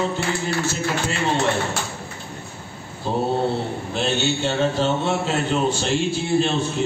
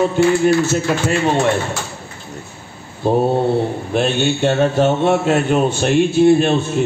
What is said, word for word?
दिन से इकट्ठे मंगवाए थे। तो मैं यही कहना चाहूँगा कि जो सही चीज़ है उसकी